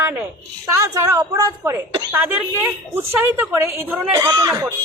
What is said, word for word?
নেয়, তারা যারা অপরাধ করে তাদেরকে উৎসাহিত করে এই ধরনের ঘটনা ঘটছে।